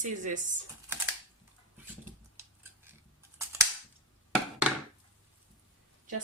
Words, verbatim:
scissors.